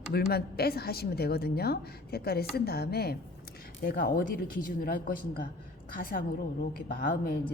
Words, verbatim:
물만 빼서 하시면 되거든요. 색깔을 쓴 다음에 내가 어디를 기준으로 할 것인가, 가상으로 이렇게 마음에 이제